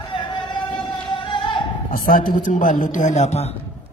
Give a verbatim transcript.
asati kutsing ba loto ya lapha